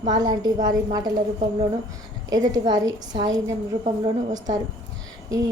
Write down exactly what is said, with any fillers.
మాలాంటి వారి మాటల రూపంలోనూ ఎదుటి వారి సాయం రూపంలోనూ వస్తారు. ఈ